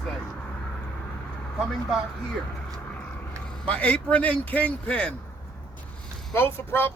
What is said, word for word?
Coming back here. My apron and kingpin. Both are probably